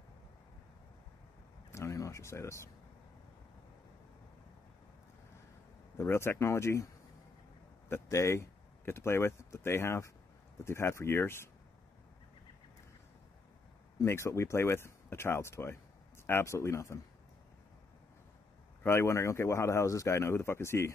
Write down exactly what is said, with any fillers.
I don't even know how I should say this. The rail technology that they get to play with, that they have, that they've had for years, makes what we play with a child's toy. It's absolutely nothing. Probably wondering, okay, well, how the hell does this guy know? Who the fuck is he?